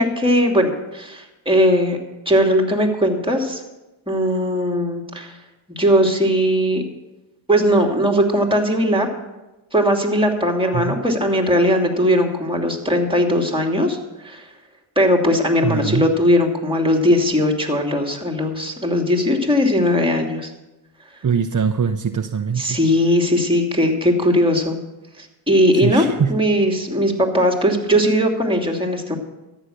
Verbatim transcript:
Que, bueno, eh, chévere lo que me cuentas. Mm, yo sí, pues no, no fue como tan similar. Fue más similar para mi hermano. Pues a mí en realidad me tuvieron como a los treinta y dos años, pero pues a mi hermano sí lo tuvieron como a los dieciocho a los, a los, a los dieciocho diecinueve años. Uy, estaban jovencitos también, sí. Sí, sí, sí, qué, qué curioso. Y, y Sí. no, mis, mis papás, pues yo sí vivo con ellos en esto.